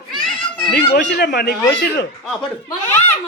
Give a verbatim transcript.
నీకు పోసిరమ్మా, నీకు పోసిర్రు.